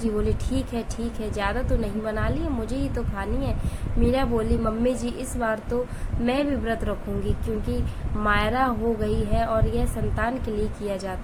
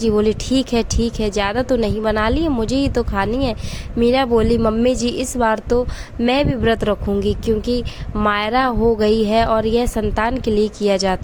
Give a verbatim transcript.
जी बोली ठीक है ठीक है, ज़्यादा तो नहीं बना ली है, मुझे ही तो खानी है। मीरा बोली मम्मी जी इस बार तो मैं भी व्रत रखूँगी क्योंकि मायरा हो गई है और यह संतान के लिए किया जाता है।